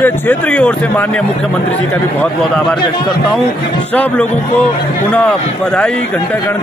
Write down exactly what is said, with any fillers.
क्षेत्र की ओर से माननीय मुख्यमंत्री जी का भी बहुत बहुत आभार व्यक्त करता हूँ। सब लोगों को पुनः बधाई, घंटा